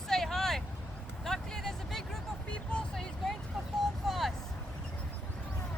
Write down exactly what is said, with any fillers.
Say hi. Luckily there's a big group of people, so he's going to perform for us.